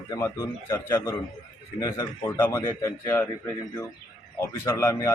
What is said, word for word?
माध्यमातून चर्चा करून सिनियर सर्व्हिस कोर्टामध्ये त्यांच्या रिप्रेझेंटेटिव्ह ऑफिसरला मी